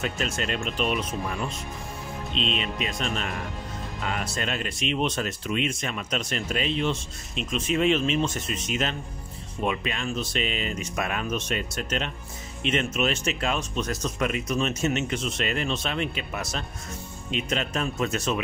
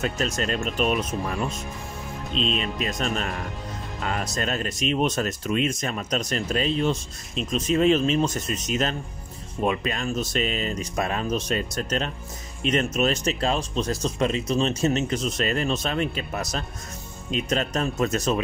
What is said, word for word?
afecta el cerebro a todos los humanos y empiezan a, a ser agresivos, a destruirse, a matarse entre ellos. Inclusive ellos mismos se suicidan, golpeándose, disparándose, etcétera. Y dentro de este caos, pues estos perritos no entienden qué sucede, no saben qué pasa y tratan pues de sobrevivir.